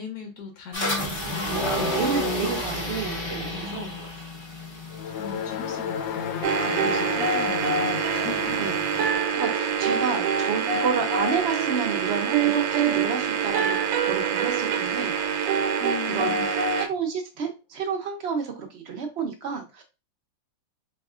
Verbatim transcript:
게임을 또 다른 게임을 내려가지고 제가 저 그거를 안 해봤으면 이런 게임을 놀랄 수 있다라는 거를 몰랐을 텐데 이런 새로운 시스템, 새로운 환경에서 그렇게 일을 해보니까